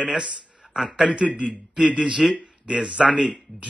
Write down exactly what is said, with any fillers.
M S en qualité de P D G des années du